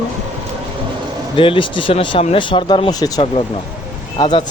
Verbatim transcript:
rail স্টেশনের সামনে সর্দার মসজিদ সংলগ্ন আজাদ